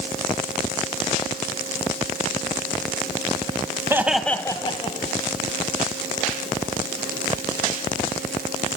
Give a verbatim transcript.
(no speech)